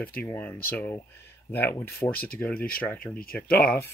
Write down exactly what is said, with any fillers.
fifty-one. So that would force it to go to the extractor and be kicked off.